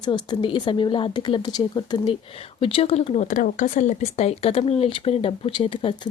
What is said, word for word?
వస్తుంది. ఈ సమయంలో ఆర్థిక లబ్ధి చేకూరుతుంది. ఉద్యోగులకు నూతన అవకాశాలు లభిస్తాయి. గతంలో నిలిచిపోయిన డబ్బు చేతికి వస్తుంది.